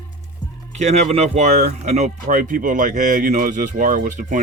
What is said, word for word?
Can't have enough wire. I know probably people are like, hey, you know, it's just wire. What's the point?